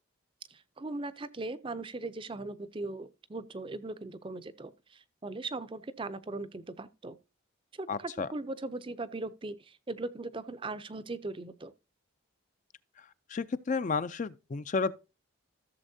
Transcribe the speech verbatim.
ঘুম না থাকলে মানুষের এই যে সহানুভূতি ও ধৈর্য এগুলো কিন্তু কমে যেত। ফলে সম্পর্কে টানাপোড়েন কিন্তু বাড়তো। ছোটখাটো আচ্ছা। ভুল বোঝাবুঝি বা বিরক্তি এগুলো কিন্তু তখন আর সহজেই তৈরি হতো। সেক্ষেত্রে মানুষের ঘুম ছাড়া